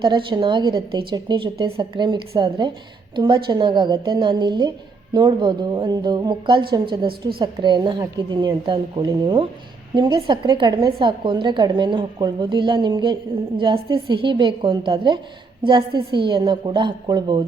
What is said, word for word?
ಥರ ಚೆನ್ನಾಗಿರುತ್ತೆ. ಈ ಚಟ್ನಿ ಜೊತೆ ಸಕ್ಕರೆ ಮಿಕ್ಸ್ ಆದರೆ ತುಂಬ ಚೆನ್ನಾಗಾಗತ್ತೆ. ನಾನಿಲ್ಲಿ ನೋಡ್ಬೋದು ಒಂದು ಮುಕ್ಕಾಲು ಚಮಚದಷ್ಟು ಸಕ್ಕರೆಯನ್ನು ಹಾಕಿದ್ದೀನಿ ಅಂತ ಅಂದ್ಕೊಳ್ಳಿ. ನೀವು ನಿಮಗೆ ಸಕ್ಕರೆ ಕಡಿಮೆ ಸಾಕು ಅಂದರೆ ಕಡಿಮೆನೂ ಹಾಕ್ಕೊಳ್ಬೋದು, ಇಲ್ಲ ನಿಮಗೆ ಜಾಸ್ತಿ ಸಿಹಿ ಬೇಕು ಅಂತಾದರೆ ಜಾಸ್ತಿ ಸಿಹಿಯನ್ನು ಕೂಡ ಹಾಕ್ಕೊಳ್ಬೋದು.